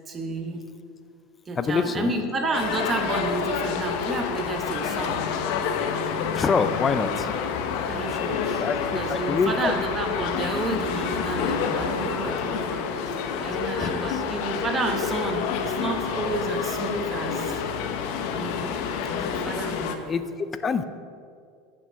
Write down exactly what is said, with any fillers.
Sì, I mean, Abilissimo. father and daughter bond is different now. Do you apologize to your son? Sure, why not? I could, Yes, I could so use father and I, daughter bond, they're always emotional like that. Emotional like that. If a father and son, it's not always as smooth as, um, as a father and daughter. it, it can